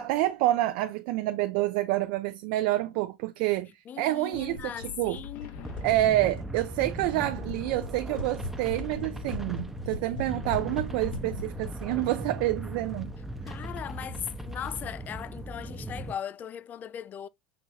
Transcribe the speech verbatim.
até repondo a, a vitamina B doze agora pra ver se melhora um pouco, porque Menina, é ruim isso, tipo, é, eu sei que eu já li, eu sei que eu gostei, mas assim, se você me perguntar alguma coisa específica assim, eu não vou saber dizer não. Cara, mas, nossa, então a gente tá igual, eu tô repondo a B doze,